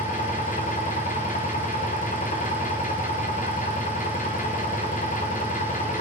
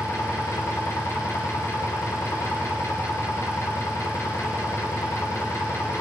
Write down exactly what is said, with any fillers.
(no speech)